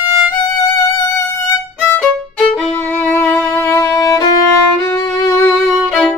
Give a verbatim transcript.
(no speech)